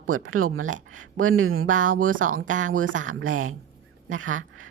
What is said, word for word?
เปิดพัดลมมาแหละเบอร์หนึ่งเบาเบอร์สองกลางเบอร์สามแรงนะคะ